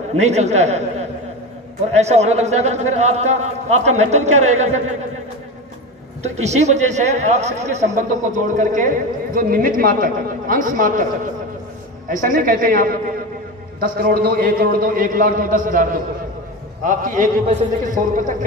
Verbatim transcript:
नहीं चलता है और ऐसा होने लग जाएगा तो फिर आपका आपका महत्व क्या रहेगा फिर? तो इसी वजह से आप सबके संबंधों को जोड़ करके जो निमित्त मात्र, अंश मात्र, ऐसा नहीं कहते हैं आप दस करोड़ दो, एक करोड़ दो, एक लाख दो, दस हजार दो, आपकी एक रुपए से लेकर सौ रुपए तक